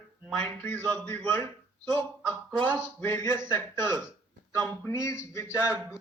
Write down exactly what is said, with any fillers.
mind trees of the world. So across various sectors, companies which are